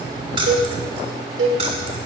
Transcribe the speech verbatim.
(no speech)